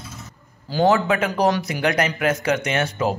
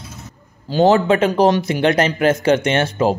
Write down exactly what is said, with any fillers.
mode button को हम single time press करते हैं स्टॉप